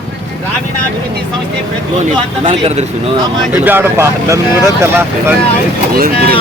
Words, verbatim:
ಗ್ರಾಮೀಣಾಭಿವೃದ್ಧಿ ಸಂಸ್ಥೆ ಪ್ರತಿಯೊಂದು ಹಂತದಲ್ಲಿ